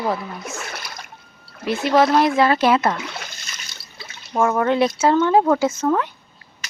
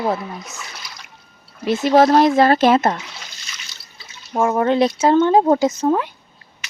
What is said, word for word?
বদমাইশ, বেশি বদমাইশ যারা ক্যাঁতা, বড় বড় লেকচার মানে ভোটের সময়